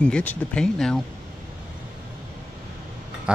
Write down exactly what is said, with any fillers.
can get you the paint now.